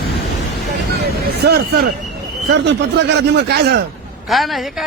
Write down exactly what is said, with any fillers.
sir sir sir तुम्ही पत्रकारात नेमकं काय झालं काय नाही हे काय